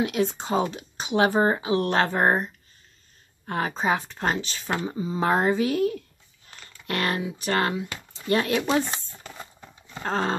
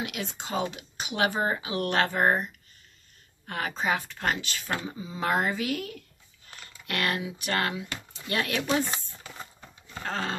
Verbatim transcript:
is called Clever Lever uh, Craft Punch from Marvy. And um, yeah, it was... Uh,